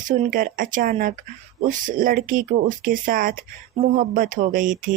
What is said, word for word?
सुनकर अचानक उस लड़की को उसके साथ मोहब्बत हो गई थी।